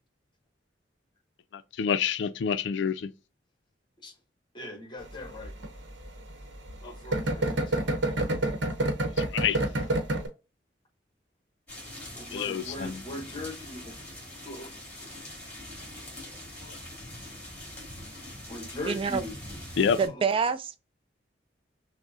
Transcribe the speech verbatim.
Not too much. Not too much on Jersey. Yeah, you got that right. That's right. We're, we're, we're Jersey. We're Jersey. You know, yep. The bass